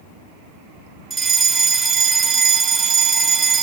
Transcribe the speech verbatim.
(no speech)